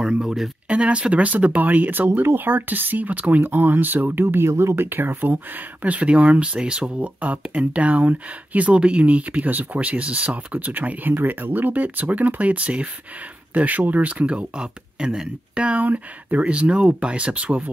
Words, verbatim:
more emotive. And then as for the rest of the body, it's a little hard to see what's going on, so do be a little bit careful. But as for the arms, they swivel up and down. He's a little bit unique because, of course, he has a soft good, so try and hinder it a little bit, so we're going to play it safe. The shoulders can go up and then down. There is no bicep swivel